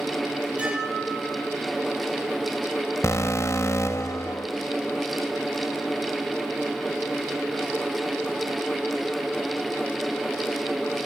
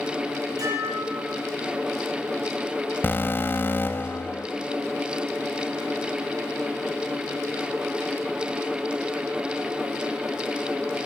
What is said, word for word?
(no speech)